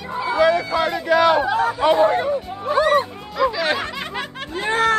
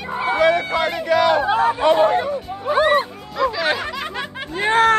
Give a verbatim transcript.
Way to fight it, gal! Oh my gosh! Okay. Yeah!